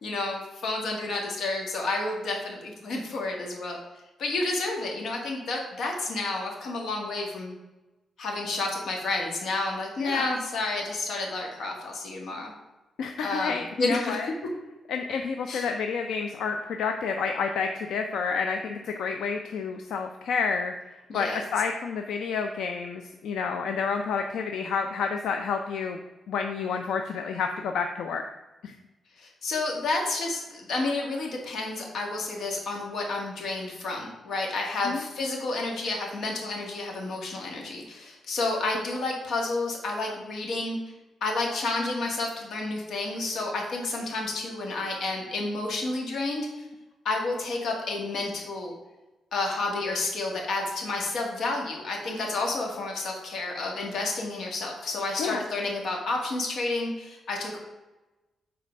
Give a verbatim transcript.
You know, phones on do not disturb, so I will definitely plan for it as well. But you deserve it, you know, I think that that's now I've come a long way from having shots with my friends. Now I'm like, "No, Yeah. sorry, I just started Lara Croft, I'll see you tomorrow." Um, Hey, you you know what? know? And and people say that video games aren't productive. I I beg to differ, and I think it's a great way to self-care. But aside Yes. from the video games, you know, and their own productivity, how how does that help you when you unfortunately have to go back to work? So that's just I mean, it really depends, I will say this, on what I'm drained from, right? I have Mhm. physical energy, I have mental energy, I have emotional energy. So I do like puzzles, I like reading, I like challenging myself to learn new things. So I think sometimes too when I am emotionally drained, I will take up a mental, uh, hobby or skill that adds to my self-value. I think that's also a form of self-care, of investing in yourself. So I Yeah. started learning about options trading, I took